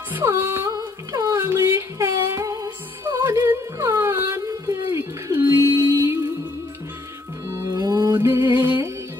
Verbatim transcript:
사랑을 해서는 안 될 그이 보내